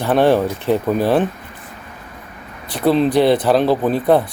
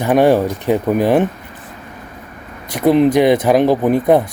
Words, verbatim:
하나요. 이렇게 보면 지금 이제 자란 거 보니까